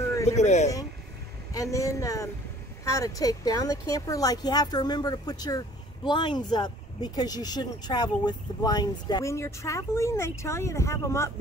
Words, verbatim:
Look at that. And then um, how to take down the camper. Like, you have to remember to put your blinds up because you shouldn't travel with the blinds down. When you're traveling, they tell you to have them up